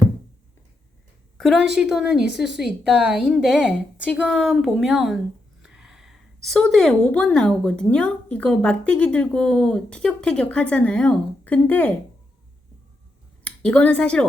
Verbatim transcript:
그런 시도는 있을 수 있다 인데 지금 보면 소드에 오 번 나오거든요. 이거 막대기 들고 티격태격 하잖아요. 근데 이거는 사실